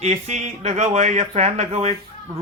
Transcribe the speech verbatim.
AC लगा हुआ है या फैन लगा हुआ है,